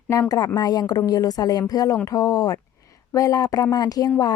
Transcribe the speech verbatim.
นำกลับมายังกรุงเยรูซาเล็มเพื่อลงโทษเวลาประมาณเที่ยงวัน